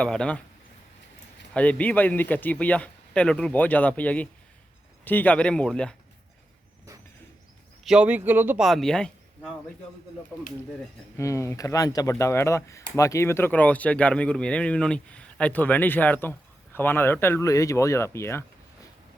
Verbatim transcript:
ਬੈਠ ਨਾ ਹਜੇ ਵੀਹ ਬਾਈ ਦਿਨ ਦੀ ਕੱਚੀ ਪਈ ਆ, ਢਿੱਲ ਢੁੱਲ ਬਹੁਤ ਜ਼ਿਆਦਾ ਪਈ ਹੈਗੀ। ਠੀਕ ਆ ਵੀਰੇ, ਮੋੜ ਲਿਆ। ਚੌਵੀ ਕਿਲੋ ਤੋਂ ਪਾ ਦਿੰਦੀ ਹੈ। ਹਾਂ ਬਈ ਚੌਵੀ ਕਿਲੋ ਆਪਾਂ ਦਿੰਦੇ ਰਹੇ। ਹੂੰ ਖਰਾਂਚਾ ਵੱਡਾ ਬੈਠਦਾ। ਬਾਕੀ ਮਿੱਤਰੋ ਕ੍ਰੋਸ ਚ ਗਰਮੀ ਗੁਰਮੀ ਨੇ ਵੀ ਨਹੀਂ ਬਣਾਉਣੀ। ਇੱਥੋਂ ਵਹਿਣੀ ਸ਼ਹਿਰ ਤੋਂ ਹਵਾਨਾ ਦੇ ਢਿੱਲ ਢੁੱਲ ਇਹਦੇ 'ਚ ਬਹੁਤ ਜ਼ਿਆਦਾ ਪਈ ਹੈ।